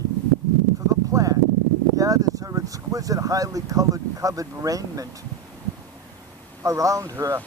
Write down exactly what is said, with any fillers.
to the plant, gathers her exquisite, highly colored, covered raiment around her,